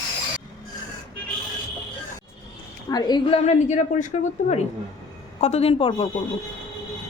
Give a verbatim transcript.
আর এইগুলো আমরা নিজেরা পরিষ্কার করতে পারি? কতদিন পর পর করব?